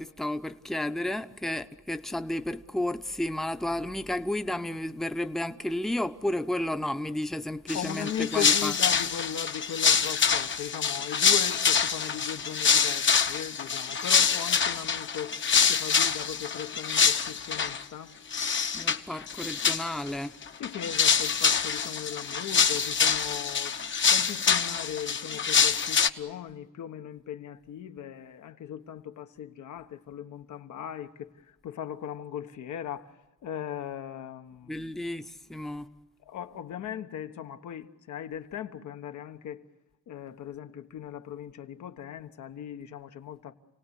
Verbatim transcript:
Stavo per chiedere che, che c'ha dei percorsi, ma la tua amica guida mi verrebbe anche lì oppure quello no, mi dice Ho un semplicemente amico quali fa. guida di quella, di quella trasferta, diciamo, i due che si fanno di due giorni diversi, eh, diciamo, però ho anche un amico che fa guida proprio prettamente escursionista. Nel parco regionale. Sì, sì, esatto, il parco, diciamo, dell'Amburgo, ci sono tantissime aree, diciamo, per le escursioni più o meno impegnative, anche soltanto passeggiate, farlo in mountain bike, puoi farlo con la mongolfiera. ehm, Bellissimo. O- ovviamente, insomma, poi se hai del tempo puoi andare anche, eh, per esempio, più nella provincia di Potenza, lì diciamo c'è molta